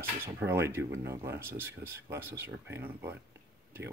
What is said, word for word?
I'll probably do with no glasses because glasses are a pain in the butt.